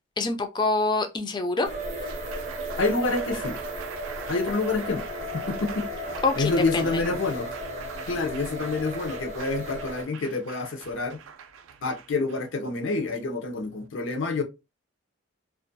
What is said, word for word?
Es un poco inseguro. Hay lugares que sí, hay otros lugares que no. Ok, eso, y eso también es bueno. Claro, y eso también es bueno, que puedes estar con alguien que te pueda asesorar a qué lugares te conviene ir. Ahí yo no tengo ningún problema. Yo